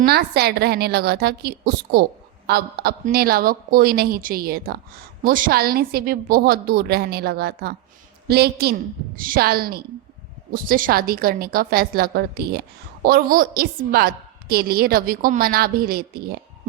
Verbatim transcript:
इतना सैड रहने लगा था कि उसको अब अपने अलावा कोई नहीं चाहिए था। वो शालिनी से भी बहुत दूर रहने लगा था। लेकिन शालिनी उससे शादी करने का फैसला करती है और वो इस बात के लिए रवि को मना भी लेती है।